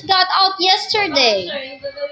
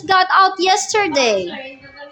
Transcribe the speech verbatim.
got out yesterday